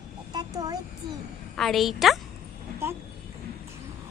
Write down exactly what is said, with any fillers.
আর এইটা